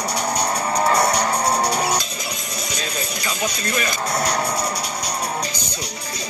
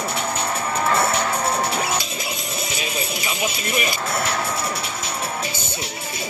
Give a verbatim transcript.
頑張ってみろや。そう